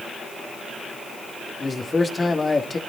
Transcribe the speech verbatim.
It is the first time I have t